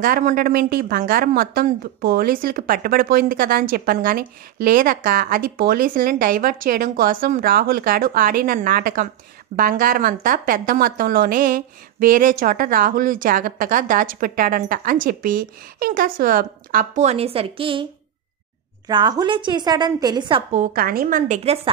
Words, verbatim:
బంగారం ఉండడం ఏంటి, బంగారం మొత్తం పోలీసులకి పట్టుబడిపోయింది కదా అని చెప్పాను. కానీ లేదక్క, అది పోలీసులని డైవర్ట్ చేయడం కోసం రాహుల్ గాడు ఆడిన నాటకం. బంగారం అంతా పెద్ద మొత్తంలోనే వేరే చోట రాహుల్ జాగ్రత్తగా దాచిపెట్టాడంట అని చెప్పి ఇంకా అప్పు అనేసరికి రాహులే చేశాడని తెలుసు అప్పు, కానీ మన దగ్గర